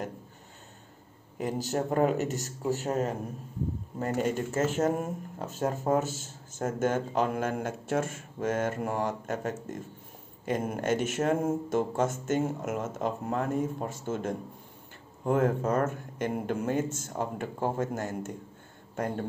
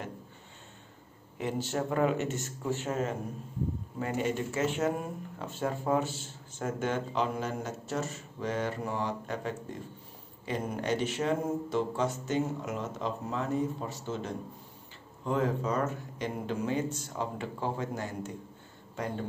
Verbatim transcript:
In several discussions, many education observers said that online lectures were not effective. In addition to costing a lot of money for students. However, in the midst of the COVID nineteen pandemic,